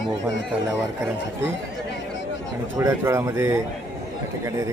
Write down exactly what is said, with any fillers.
mobile चालला वारकऱ्यांसाठी आणि थोड्याच वेळामध्ये त्या ठिकाणी